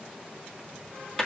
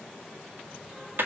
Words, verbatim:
(no speech)